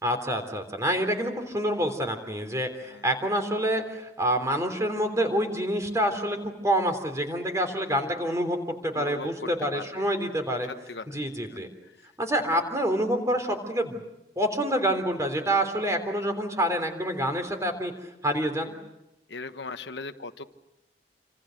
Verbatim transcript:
আচ্ছা, আচ্ছা, আচ্ছা। না এটা কিন্তু খুব সুন্দর বলছেন আপনি যে এখন আসলে আ মানুষের মধ্যে ওই জিনিসটা আসলে খুব কম আছে। যেখান থেকে আসলে গানটাকে অনুভব করতে পারে, অনুভব বুঝতে করতে পারে, পারে। সময় দিতে পারে। সত্যি কথা। জি, জি, জি। আচ্ছা আপনার অনুভব করা সবথেকে পছন্দের গান কোনটা? যেটা আসলে এখনো যখন ছাড়েন একদমই গানের সাথে আপনি হারিয়ে যান? এরকম আসলে যে কত